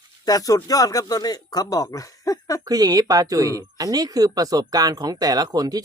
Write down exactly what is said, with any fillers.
แต่สุดยอดครับตัวนี้เขาบอกเลยคืออย่างนี้ปาจุ๋ยอันนี้คือประสบการณ์ของแต่ละคนที่